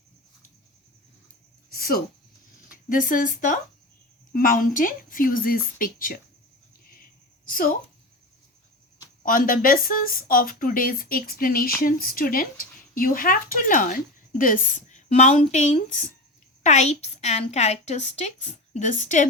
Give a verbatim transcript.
So, this is the mountain fuses picture. So, on the basis of today's explanation, student, you have to learn this mountains, types and characteristics, the stability